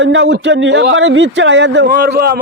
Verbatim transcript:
না উচ্চ নিয়ে একবারে বীজ চালাইয়া দেব।